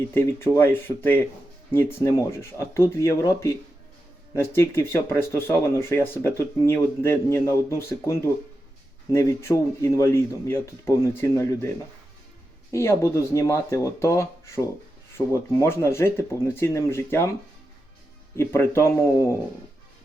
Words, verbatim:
І ти відчуваєш, що ти ніц не можеш. А тут в Європі настільки все пристосовано, що я себе тут ні, одне, ні на одну секунду не відчув інвалідом. Я тут повноцінна людина. І я буду знімати ото, що, що от можна жити повноцінним життям і при тому